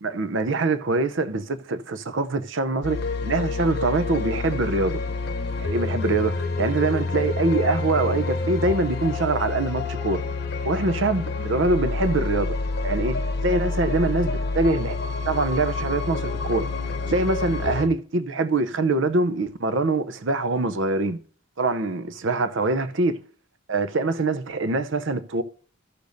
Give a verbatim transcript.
ما ما دي حاجة كويسة بالذات في في ثقافة الشعب المصري، إن إحنا الشعب بطبيعته بيحب الرياضة. يعني إيه بيحب الرياضة؟ يعني أنت دايمًا تلاقي أي قهوة أو أي كافيه دايمًا بيكون مشغّل على الأقل ماتش كورة، وإحنا شعب بطبيعته بنحب الرياضة. يعني إيه؟ تلاقي مثلًا دايمًا الناس بتتجه ل طبعًا اللعبة الشعبية في مصر الكورة، تلاقي مثلًا أهالي كتير بيحبوا يخلّوا ولادهم يتمرّنوا سباحة وهُم صغيرين، طبعًا السباحة فوايدها كتير. آآ تلاقي مثلًا الناس بتح الناس مثلًا الطو